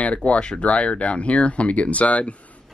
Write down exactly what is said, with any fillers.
automatic washer dryer down here. Let me get inside.